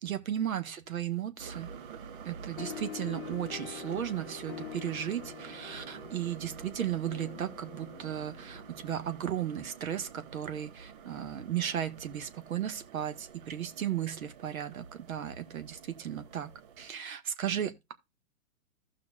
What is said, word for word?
Я понимаю всё твои эмоции. Это действительно очень сложно всё это пережить. И действительно выглядит так, как будто у тебя огромный стресс, который, а, мешает тебе спокойно спать и привести мысли в порядок. Да, это действительно так. Скажи, а